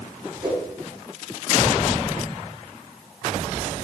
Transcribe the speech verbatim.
(no speech)